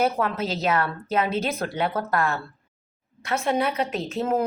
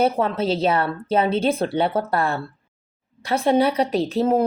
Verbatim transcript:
ใช้ความพยายามอย่างดีที่สุดแล้วก็ตามทัศนคติที่มุ่ง